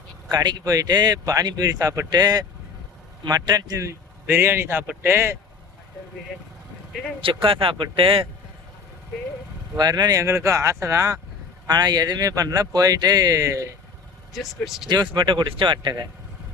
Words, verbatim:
கடைக்கு போயிட்டு பானிபூரி சாப்பிட்டு மட்டன் பிரியாணி சாப்பிட்டு சுக்கா சாப்பிட்டு வரணும்னு எங்களுக்கும் ஆசை தான். ஆனால் எதுவுமே பண்ணல, போயிட்டு ஜூஸ் குடிச்சிட்டு ஜூஸ் மட்டும் குடிச்சிட்டு வந்துட்டேங்க.